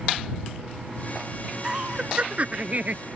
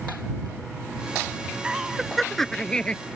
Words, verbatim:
(no speech)